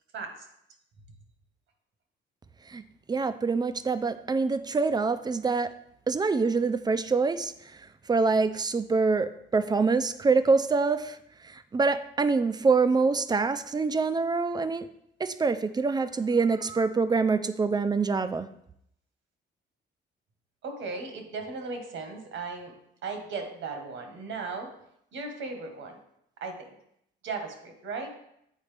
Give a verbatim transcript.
fast. Yeah, pretty much that. But I mean, the trade off is that it's not usually the first choice for like super performance critical stuff. But I I mean, for most tasks in general, I mean, it's perfect. You don't have to be an expert programmer to program in Java. Okay, it definitely makes sense. I'm I get that one. Now, your favorite one, I think. JavaScript, right?